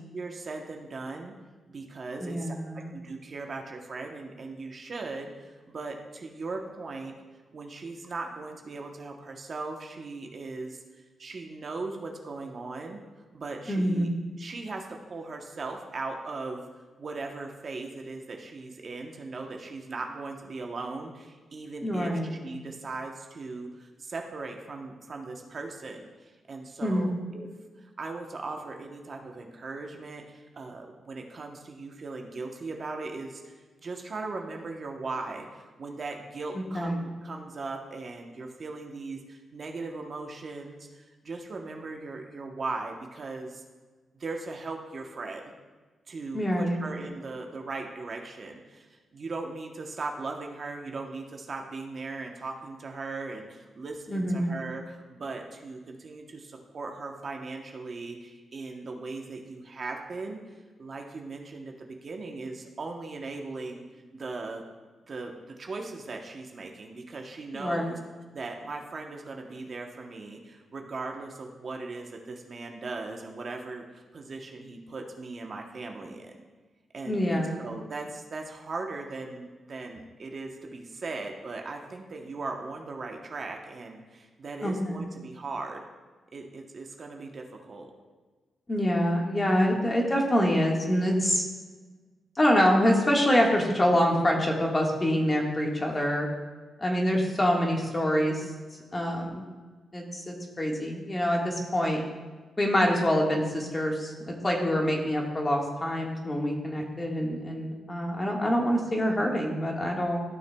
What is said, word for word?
easier said than done because it sounds like Yeah. you do care about your friend and, and you should. But to your point, when she's not going to be able to help herself, she is she knows what's going on, but she Mhm. she has to pull herself out of whatever phase it is that she's in to know that she's not going to be alone, even if Right. she decides to separate from from this person. And so Mhm. if I were to offer any type of encouragement uh, when it comes to you feeling guilty about it, is just try to remember your why. When that guilt come, Okay. comes up and you're feeling these negative emotions, just remember your your why, because they're to help your friend, to push her Yeah. in the the right direction. You don't need to stop loving her. You don't need to stop being there and talking to her and listening to her, Mhm. but to continue to support her financially in the ways that you have been, like you mentioned at the beginning, is only enabling the the the choices that she's making, because she knows Right. that my friend is going to be there for me regardless of what it is that this man does and whatever position he puts me and my family in. And and Yeah. so that's that's harder than than it is to be said, but I think that you are on the right track, and that is going to be Okay. hard. It, it's it's going to be difficult. Yeah, yeah, it it definitely is, and it's I don't know, especially after such a long friendship of us being there for each other. I mean, there's so many stories, um, it's it's crazy. You know, at this point, we might as well have been sisters. It's like we were making up for lost times when we connected, and and, uh, I don't I don't wanna see her hurting, but I don't